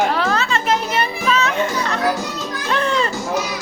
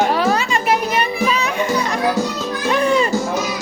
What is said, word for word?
Oh, kaganyan pa!